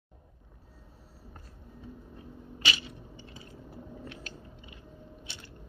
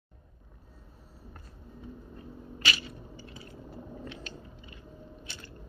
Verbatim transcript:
(no speech)